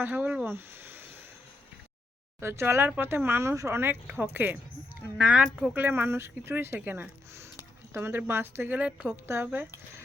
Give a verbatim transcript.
কথা বলবো তো চলার পথে মানুষ অনেক ঠকে, না ঠকলে মানুষ কিছুই শেখে না। তোমাদের বাঁচতে গেলে ঠকতে হবে।